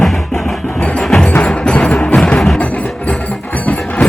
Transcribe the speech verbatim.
(no speech)